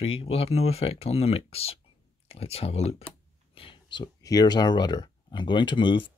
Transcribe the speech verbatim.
tree will have no effect on the mix. Let's have a look. So here's our rudder. I'm going to move